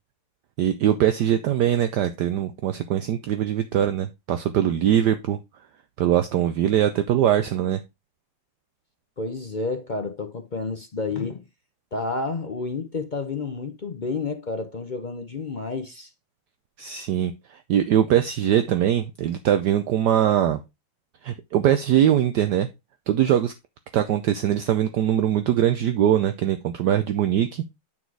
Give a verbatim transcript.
E, e o P S G também, né, cara? Que teve um- uma sequência incrível de vitória, né? Passou pelo Liverpool, pelo Aston Villa e até pelo Arsenal, né? Pois é, cara, tô acompanhando isso daí. Tá, o Inter tá vindo muito bem, né, cara? Estão jogando demais. Sim. E, e o P S G também, ele tá vindo com uma. O P S G e o Inter, né? Todos os jogos que tá acontecendo, eles estão vindo com um número muito grande de gol, né? Que nem contra o Bayern de Munique.